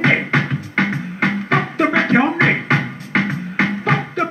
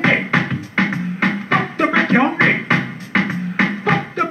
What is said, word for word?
(no speech)